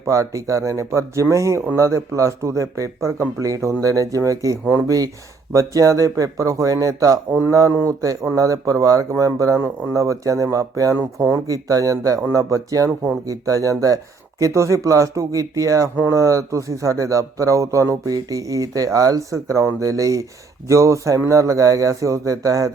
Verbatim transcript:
Party ਕਰ ਰਹੇ ਨੇ। ਪਰ ਜਿਵੇਂ ਹੀ ਉਹਨਾਂ ਦੇ ਪਲੱਸ ਟੂ ਦੇ ਪੇਪਰ ਕੰਪਲੀਟ ਹੁੰਦੇ ਨੇ, ਜਿਵੇਂ ਕਿ ਹੁਣ ਵੀ ਬੱਚਿਆਂ ਦੇ ਪੇਪਰ ਹੋਏ ਨੇ, ਤਾਂ ਉਹਨਾਂ ਨੂੰ ਅਤੇ ਉਹਨਾਂ ਦੇ ਪਰਿਵਾਰਕ ਮੈਂਬਰਾਂ ਨੂੰ, ਉਹਨਾਂ ਬੱਚਿਆਂ ਦੇ ਮਾਪਿਆਂ ਨੂੰ ਫੋਨ ਕੀਤਾ ਜਾਂਦਾ, ਉਹਨਾਂ ਬੱਚਿਆਂ ਨੂੰ ਫੋਨ ਕੀਤਾ ਜਾਂਦਾ ਕਿ ਤੁਸੀਂ ਪਲੱਸ ਟੂ ਕੀਤੀ ਹੈ, ਹੁਣ ਤੁਸੀਂ ਸਾਡੇ ਦਫ਼ਤਰ ਆਓ, ਤੁਹਾਨੂੰ ਪੀ ਟੀ ਈ ਅਤੇ ਆਇਲਸ ਕਰਾਉਣ ਦੇ ਲਈ ਜੋ ਸੈਮੀਨਾਰ ਲਗਾਇਆ ਗਿਆ ਸੀ ਉਸ ਦੇ ਤਹਿਤ